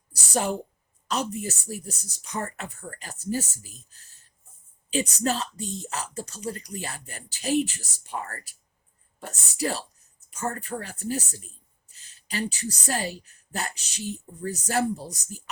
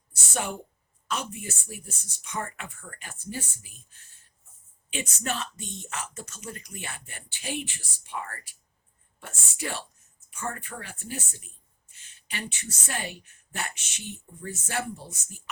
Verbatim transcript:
So obviously this is part of her ethnicity. It's not the, uh, the politically advantageous part, but still it's part of her ethnicity. And to say that she resembles the